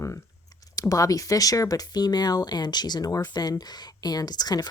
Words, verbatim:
Bobby Fischer, but female, and she's an orphan, and it's kind of